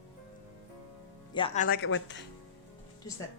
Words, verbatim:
Yeah, I like it with just that